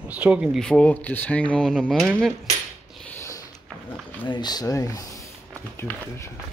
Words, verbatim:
I was talking before, just hang on a moment. Let me see.